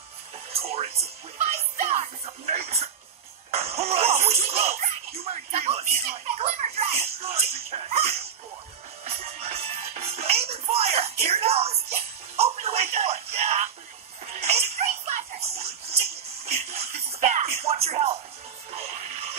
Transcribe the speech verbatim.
Torrents of wind. Five stars! Of nature! Horizon oh, Scroll! You may feel it! Glimmer Dragon! Aim and fire! Here it goes! Open the way for it! Yeah! Extreme Slasher! This is bad! Watch your health!